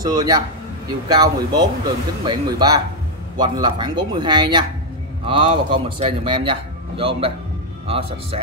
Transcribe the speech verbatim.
xưa nha, chiều cao mười bốn, đường kính miệng mười ba, hoành là khoảng bốn mươi hai nha. Đó, bà con mình xe giùm em nha. Vô đây. Đó, sạch sẽ.